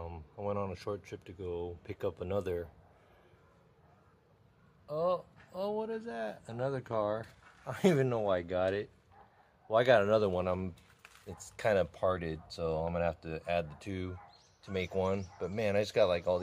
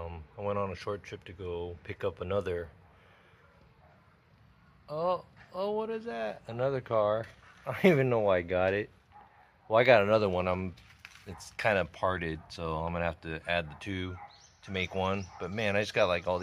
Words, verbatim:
Um, I went on a short trip to go pick up another. Oh, oh, what is that? Another car. I don't even know why I got it. Well, I got another one. I'm. It's kind of parted, so I'm gonna have to add the two to make one. But man, I just got like all these